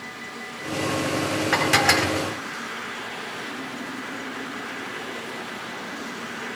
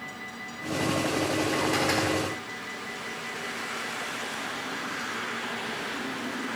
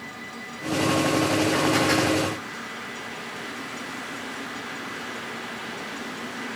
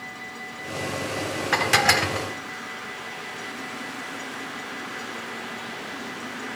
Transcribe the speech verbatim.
(no speech)